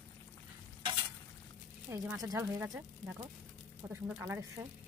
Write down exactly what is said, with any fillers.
এই যে মাছের ঝাল হয়ে গেছে, দেখো কত সুন্দর কালার এসছে।